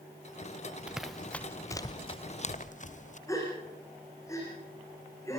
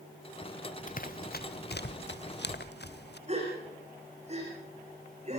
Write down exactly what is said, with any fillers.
(no speech)